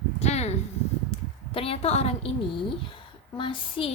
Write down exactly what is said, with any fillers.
hmm, ternyata orang ini masih